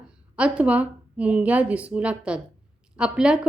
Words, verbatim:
अथवा मुंग्या दिसू लागतात. आपल्याकडे